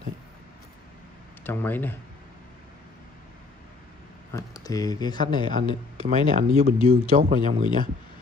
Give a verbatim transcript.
Đấy. Trong máy này. Đấy. Thì cái khách này anh cái máy này anh ở dưới Bình Dương chốt rồi nha mọi người nha.